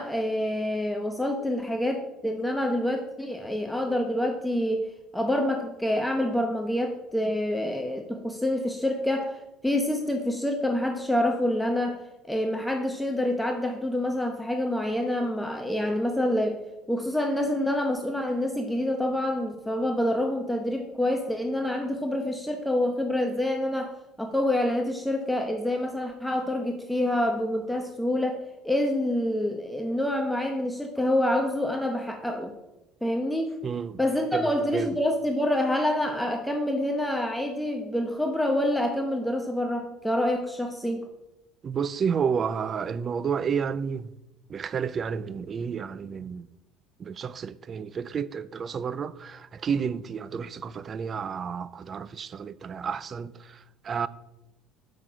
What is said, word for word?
آه، وصلت لحاجات ان انا دلوقتي آه، اقدر دلوقتي ابرمج، آه، اعمل برمجيات آه، تخصني في الشركة، في سيستم في الشركة محدش يعرفه الا انا. آه، محدش يقدر يتعدى حدوده مثلا في حاجة معينة، ما- يعني مثلا، وخصوصا الناس ان انا مسؤولة عن الناس الجديدة طبعا، فما بدربهم تدريب كويس، لان انا عندي خبرة في الشركة وخبرة ازاي ان انا اقوي اعلانات الشركة، ازاي مثلا احقق تارجت فيها بمنتهى السهولة، ايه ال- النوع معين من الشركة هو عاوزه انا بحققه. فاهمني؟ امم بس انت ما حلو قلتليش جامد. دراستي بره، هل انا اكمل هنا عادي بالخبرة ولا اكمل دراسة بره كرأيك الشخصي؟ بصي، هو الموضوع ايه يعني؟ بيختلف يعني من ايه يعني من من شخص للتاني. فكرة الدراسة بره، أكيد أنت هتروحي ثقافة تانية، هتعرفي تشتغلي بطريقة أحسن.